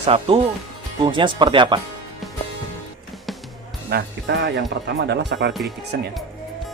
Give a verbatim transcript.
Satu, fungsinya seperti apa? Nah, kita yang pertama adalah saklar kiri Tixen ya.